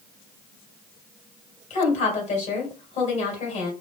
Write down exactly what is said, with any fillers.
Come, Papa Fisher, holding out her hand.